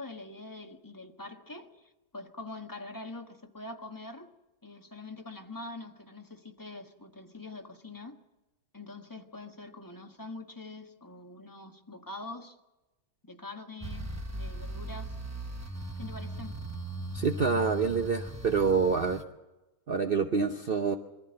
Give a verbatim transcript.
de la idea de ir al parque, pues como encargar algo que se pueda comer eh, solamente con las manos, que no necesites utensilios de cocina. Entonces puede ser como unos sándwiches o unos bocados de carne, de verduras. ¿Qué te parece? Sí, está bien la idea, pero a ver, ahora que lo pienso,